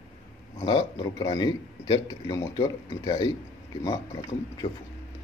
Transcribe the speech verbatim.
أنا دروك راني درت لو موتور نتاعي كما راكم تشوفوا.